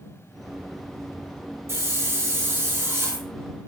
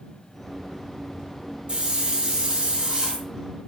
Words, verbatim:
(no speech)